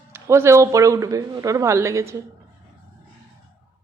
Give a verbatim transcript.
ও সে ওপরে উঠবে, ওটার ভালো লেগেছে।